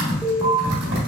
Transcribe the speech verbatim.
(no speech)